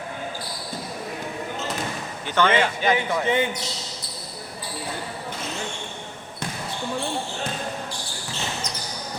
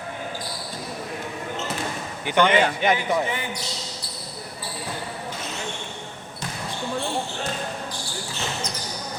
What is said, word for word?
Dito kaya? Yeah, dito kaya. Gusto mo lang?